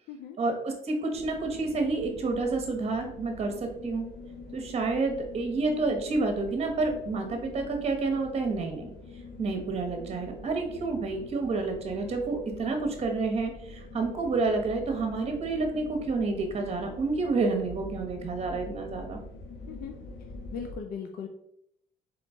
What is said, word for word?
हुँ, हुँ। और उससे कुछ ना कुछ ही सही एक छोटा-सा सुधार मैं कर सकती हूँ। तो शायद ये तो अच्छी बात होगी ना, पर माता-पिता का क्या कहना होता है, नहीं, नहीं, नहीं बुरा लग जाएगा। अरे क्यों भई, क्यों बुरा लग जाएगा? जब वो इतना कुछ कर रहे हैं, हमको बुरा लग रहा है, तो हमारे बुरे लगने को क्यों नहीं देखा जा रहा? उनके बुरे लगने को क्यों देखा जा रहा है इतना ज़्यादा? हुँ, हुँ। बिल्कुल, बिल्कुल।